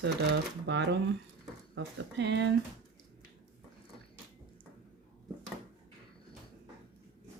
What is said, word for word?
to the bottom of the pan.